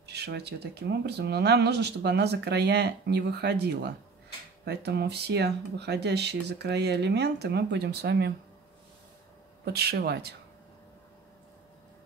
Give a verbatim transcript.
пришивать ее таким образом. Но нам нужно, чтобы она за края не выходила. Поэтому все выходящие за края элементы мы будем с вами подшивать.